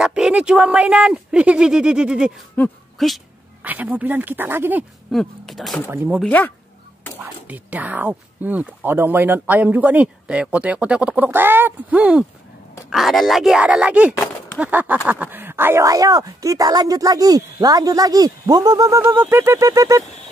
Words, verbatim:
Tapi ini cuma mainan. Guys, ada mobilan kita lagi nih. Hmm, kita simpan di mobil ya. Wadidaw. Hmm, ada mainan ayam juga nih. Teko, teko, teko, teko, teko. Hmm, ada lagi, ada lagi. Ayo, ayo, kita lanjut lagi, lanjut lagi. Bum, bum, bum, bum, bum, pip, pip, pip, pip.